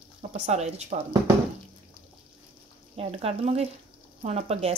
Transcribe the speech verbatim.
ਆਪਾਂ ਸਾਰਾ ਇਹਦੇ ਚ ਪਾ ਦਵਾਂਗੇ, ਐਡ ਕਰ ਦਵਾਂਗੇ। ਹੁਣ ਆਪਾਂ ਗੈਸ